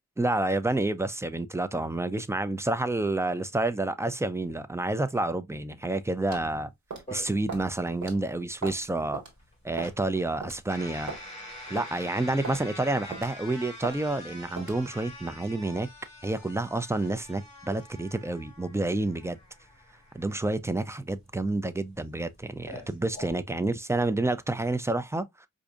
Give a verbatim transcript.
لا لا، ياباني ايه بس يا بنت؟ لا طبعا ما جيش معايا بصراحه ال- الستايل ده. لا اسيا مين؟ لا انا عايز اطلع اوروبا يعني، حاجه كده. السويد مثلا جامده قوي، سويسرا، آه، ايطاليا، اسبانيا. لا يعني عندك عندك مثلا ايطاليا، انا بحبها قوي لايطاليا لان عندهم شويه معالم هناك. هي كلها اصلا الناس هناك بلد كريتيف قوي، مبدعين بجد. عندهم شويه هناك حاجات جامده جدا بجد يعني، تتبسط هناك يعني. نفسي انا من ضمن اكتر حاجه نفسي اروحها